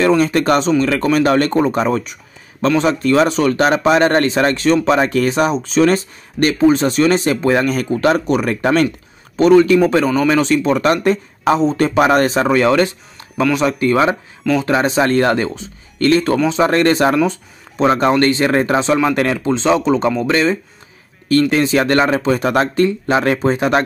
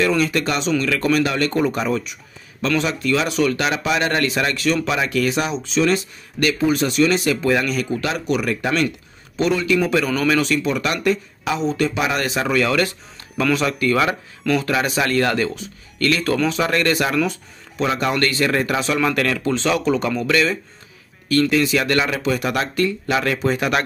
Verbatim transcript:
pero en este caso muy recomendable colocar ocho. Vamos a activar soltar para realizar acción para que esas opciones de pulsaciones se puedan ejecutar correctamente. Por último, pero no menos importante, ajustes para desarrolladores. Vamos a activar mostrar salida de voz. Y listo, vamos a regresarnos por acá donde dice retraso al mantener pulsado, colocamos breve. Intensidad de la respuesta táctil. La respuesta táctil